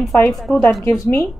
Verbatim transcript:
five two, that gives me